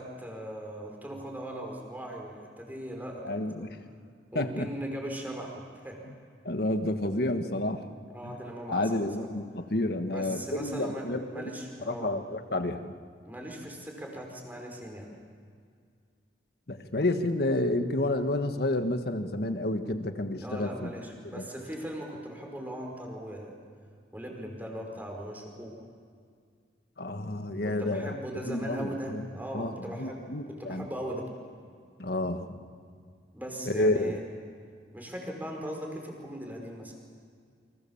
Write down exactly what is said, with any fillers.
آه، قلت له خدها انا وصباعي والحته دي، لا كان ايوه. والجن جاب الشبح وبتاع. ده ده فظيع بصراحه. اه عادل امام عادل عسل بصراحه. امام خطير، انا بس كل مثلا ما- افلامه ماليش بصراحه اه اتفرجت عليها. ماليش في السكه بتاعت اسماعيل ياسين يعني. لا اسماعيل ياسين ده يمكن وانا وانا صغير مثلا زمان قوي كده كان اه بيشتغل لا في ماليش، بس في فيلم كنت بحبه اللي هو عنتر و... ولبلب، ده اللي هو بتاع ابو شكوكو. اه يا كنت ده بحبه ده قديم زمان قوي قوي، ده، اه اه اه كنت قديم بحب قوي كنت يعني. بحبه قوي ده. اه بس يعني آه، مش فاكر بقى، انت قصدك ايه في الكوميدي القديم مثلا؟